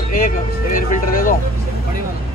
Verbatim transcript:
एक air filter दे दो।